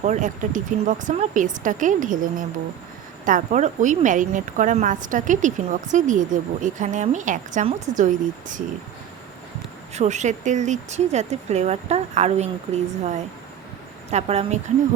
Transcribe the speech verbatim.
পর একটা টিফিন বক্সে আমরা পেস্টটাকে ঢেলে নেব। তারপর ওই ম্যারিনেট করা মাছটাকে টিফিন বক্সে দিয়ে দেব। এখানে আমি এক চামচ দই দিচ্ছি, সর্ষের তেল দিচ্ছি যাতে ফ্লেভারটা আরও ইনক্রিজ হয়। তারপর আমি এখানে